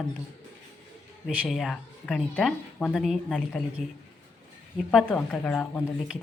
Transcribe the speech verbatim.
ಒಂದು ವಿಷಯ ಗಣಿತ ಒಂದನೇ ನಲಿಕಲಿಕೆ ಇಪ್ಪತ್ತು ಅಂಕಗಳ ಒಂದು ಲಿಖಿತ